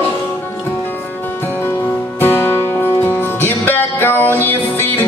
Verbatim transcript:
Get back on your feet.